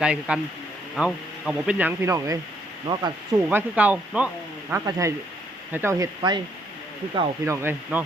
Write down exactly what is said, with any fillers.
ใจคือกันเอาเอาบอกเป็นหยังพี่น้องเอ้ยเนาะก็สู้ไว้คือเก่าเนาะนะก็ให้ให้เจ้าเฮ็ดไปคือเก่าพี่น้องเอ้ยเนาะ